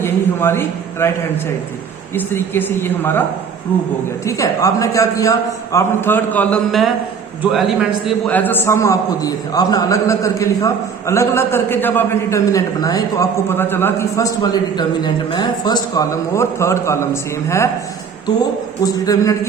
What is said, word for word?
यही हमारी right hand side थी। इस तरीके से ये हमारा प्रूव हो गया। ठीक है, आपने क्या किया, आपने थर्ड कॉलम में जो एलिमेंट्स थे वो एज अ सम आपको दिए थे, आपने अलग अलग करके लिखा। अलग अलग करके जब आपने डिटर्मिनेंट बनाए तो आपको पता चला कि फर्स्ट वाले डिटर्मिनेंट में फर्स्ट कॉलम और थर्ड कॉलम सेम है, तो उस डिटर्मिनेंट